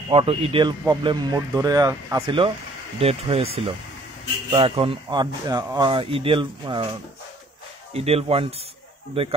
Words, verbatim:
Auto EDL problem mode ধরে আসিল, date হয়েছিল। তো এখন ইডিএল ইডিএল পয়েন্টস